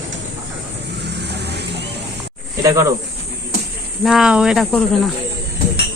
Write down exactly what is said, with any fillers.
এটা করো না, ও এটা করবে না।